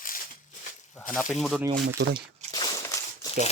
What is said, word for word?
Hanapin mo doon yung may tulay.